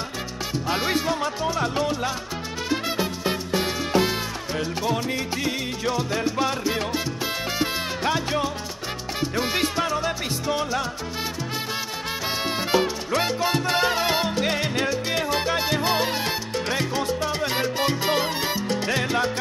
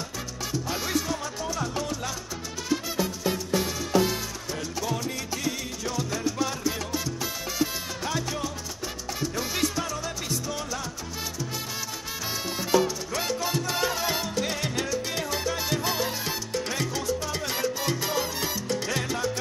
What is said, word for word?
a Luis lo mató la Lola. El bonitillo del barrio cayó de un disparo de pistola. Lo encontraron en el viejo callejón, recostado en el portón de la casa.